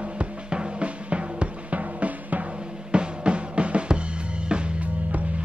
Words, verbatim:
(no speech)